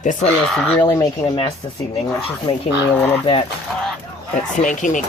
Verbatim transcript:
This one is really making a mess this evening, which is making me a little bit, it's making me